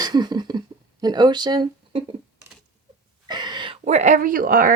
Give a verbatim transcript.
an ocean, wherever you are.